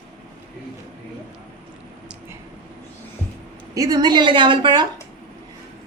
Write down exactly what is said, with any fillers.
ഇത് തിന്നില്ലല്ലോ ഞാവൽപ്പഴം.